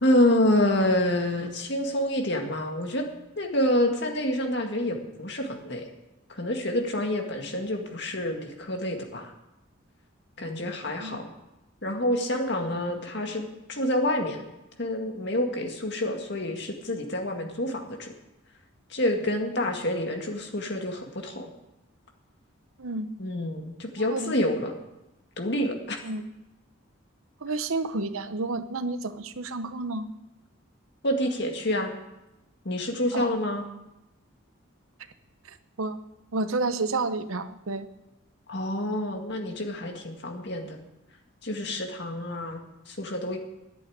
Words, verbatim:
呃，轻松一点吧。我觉得那个在内地上大学也不是很累，可能学的专业本身就不是理科类的吧，感觉还好。然后香港呢，他是住在外面，他没有给宿舍，所以是自己在外面租房子住，这跟大学里面住宿舍就很不同。嗯，嗯，就比较自由了，独立了。嗯，会不会辛苦一点？如果那你怎么去上课呢？坐地铁去啊。你是住校了哦，吗？我我住在学校里边儿，对，哦，那你这个还挺方便的，就是食堂啊、宿舍都